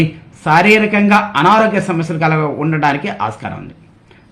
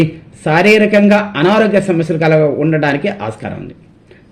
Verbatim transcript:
శారీరకంగా అనారోగ్య సమస్యలు కల ఉండడానికి ఆస్కారం ఉంది.